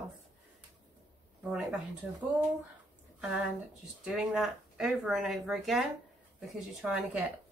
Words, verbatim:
rolling it back into a ball and just doing that over and over again, because you're trying to get